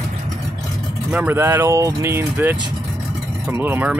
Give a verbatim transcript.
Remember that old mean bitch from Little Mermaid?